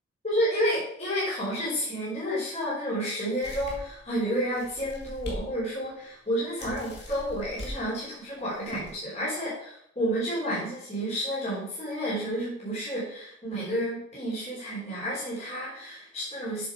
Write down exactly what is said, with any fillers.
就是因为因为考试前真的需要那种时间说啊，有一个人要监督我，或者说我真的想要那种氛围，就想要去图书馆的感觉。而且我们这个晚自习是那种自愿生，就是不是每个人必须参加，而且它是那种